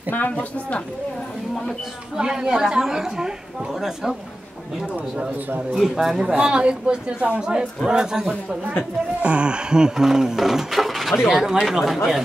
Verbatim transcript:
मामा बस्नुस् न एक बजीतिर चाहिँ आउँछ है